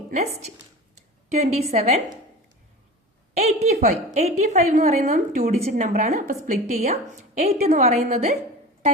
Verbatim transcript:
Next twenty seven, eighty five. Eighty five എന്ന് പറയുന്നതും two digit number ആണ്. അപ്പൊ സ്പ്ലിറ്റ് ചെയ്യുക. എയ്റ്റ് എന്ന് പറയുന്നത്